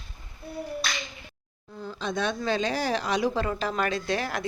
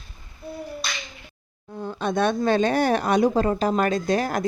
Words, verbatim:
ಅದಾದಮೇಲೆ ಆಲೂ ಪರೋಟ ಮಾಡಿದ್ದೆ. ಅದಕ್ಕೆ